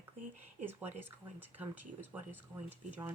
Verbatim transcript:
is what is going to come to you, is what is going to be drawn